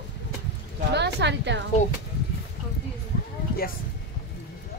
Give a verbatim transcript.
Ba salita. Oh. Yes.